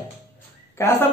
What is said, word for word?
కాస్త